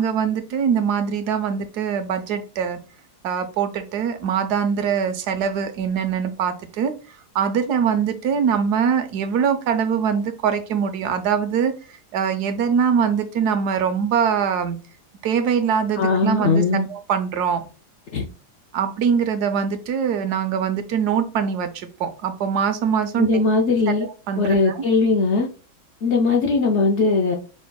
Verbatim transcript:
அங்க வந்துட்டு இந்த மாதிரி தான் வந்துட்டு பட்ஜெட் அ போட்டுட்டு, மாதாந்திர செலவு என்னென்னன்னு பார்த்துட்டு, அதுல வந்துட்டு நம்ம எவ்வளோ கடவு வந்து குறைக்க முடியும். அதாவது அ எதெல்லாம் வந்துட்டு நம்ம ரொம்ப ஆ, தேவையில்லாததுக்கெல்லாம் வந்து ம். செலவு பண்றோம். அப்படிங்கிறத வந்துட்டு நாங்க வந்துட்டு நோட் பண்ணி வச்சுப்போம். அப்போ மாசம் மாசம் இந்த டெய்லி மாதிரி செலவு ஒரு பண்றத கேள்விங்க. இந்த மாதிரி நம்ம வந்து